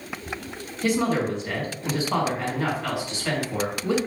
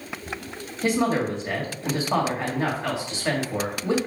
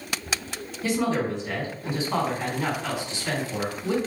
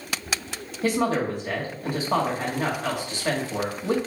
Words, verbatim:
His mother was dead, and his father had enough else to spend for with